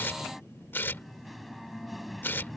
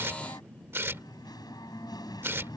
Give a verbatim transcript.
(no speech)